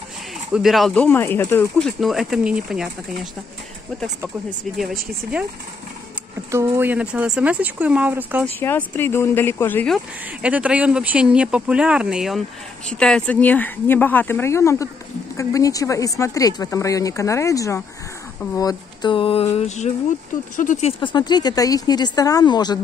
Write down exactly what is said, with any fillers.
убирал дома и готовил кушать. Но это мне непонятно, конечно. Вот так спокойно себе девочки сидят. То я написала смс-очку, и Мавр сказал, сейчас приду, он далеко живет. Этот район вообще не популярный, он считается не, не богатым районом. Тут как бы нечего и смотреть в этом районе Канареджо. Вот, то живут тут. Что тут есть посмотреть? Это их ресторан, может